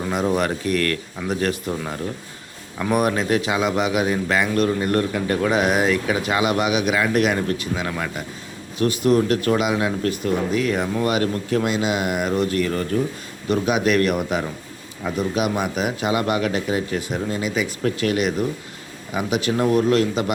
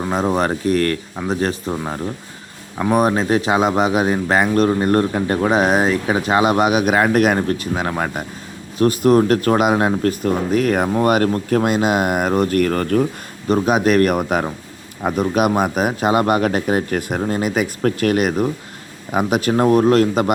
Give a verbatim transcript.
ఉన్నారో వారికి అందజేస్తూ ఉన్నారు. అమ్మవారిని అయితే చాలా బాగా, నేను బెంగళూరు నెల్లూరు కంటే కూడా ఇక్కడ చాలా బాగా గ్రాండ్గా అనిపించింది అన్నమాట. చూస్తూ ఉంటే చూడాలని అనిపిస్తూ ఉంది. అమ్మవారి ముఖ్యమైన రోజు ఈరోజు దుర్గాదేవి అవతారం. ఆ దుర్గామాత చాలా బాగా డెకరేట్ చేశారు. నేనైతే ఎక్స్పెక్ట్ చేయలేదు అంత చిన్న ఊర్లో ఇంత బాగా